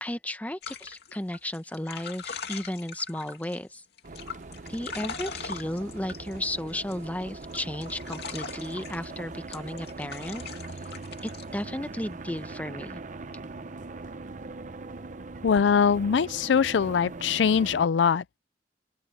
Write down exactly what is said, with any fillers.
I try to keep connections alive even in small ways. Do you ever feel like your social life changed completely after becoming a parent? It definitely did for me. Well, my social life changed a lot.